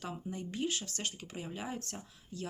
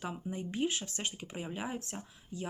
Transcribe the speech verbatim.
там найбільше все ж таки проявляються